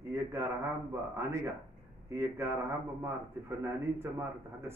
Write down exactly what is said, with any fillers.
iyo gaar ahaanba aniga iyo gaar ahaanba maartay fanaaniinta maartay